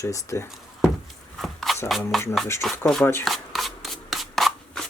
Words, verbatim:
Czysty. Cały można wyszczotkować.